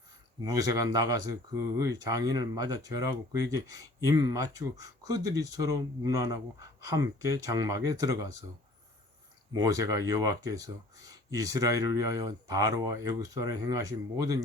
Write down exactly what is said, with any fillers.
모세가 나가서 그 장인을 맞아 절하고 그에게 입 맞추고 그들이 서로 문안하고 함께 장막에 들어가서 모세가 여호와께서 이스라엘을 위하여 바로와 애굽 사람에 행하신 모든